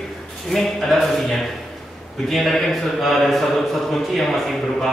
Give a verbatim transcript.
Ini adalah kuncinya. Kunci yang tadi kan uh, ada satu, satu kunci yang masih berupa